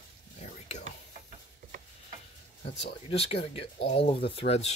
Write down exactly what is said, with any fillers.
There we go. That's all. You just got to get all of the threads